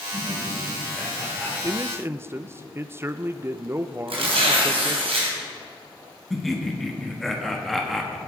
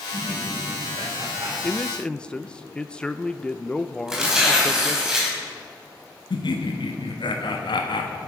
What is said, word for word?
In this instance, it certainly did no harm to